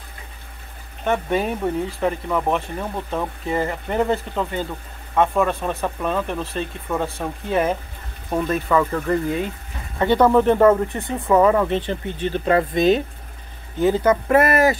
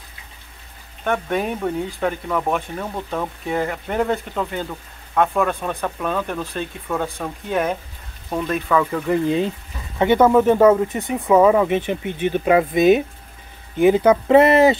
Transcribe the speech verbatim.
Tá bem bonito, espero que não aborte nenhum botão, porque é a primeira vez que eu tô vendo a floração dessa planta. Eu não sei que floração que é. Foi um Dayflower que eu ganhei. Aqui tá o meu Dendrobium Tissimflora, alguém tinha pedido pra ver. E ele tá prestes